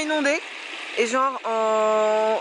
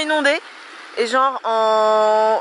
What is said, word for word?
inondé et genre en